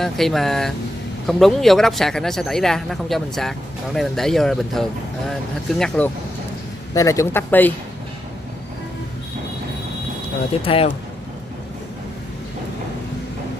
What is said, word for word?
Khi mà không đúng vô cái đốc sạc thì nó sẽ đẩy ra, nó không cho mình sạc. Còn đây mình để vô là bình thường, hết cứng ngắc luôn. Đây là chuẩn tắp pi. Rồi tiếp theo